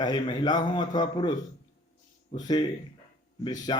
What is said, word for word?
चाहे महिला हो अथवा पुरुष, उसे विश्राम